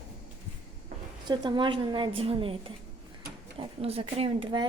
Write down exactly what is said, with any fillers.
Тут можна навіть дзвонити. Так, ну закриємо двері.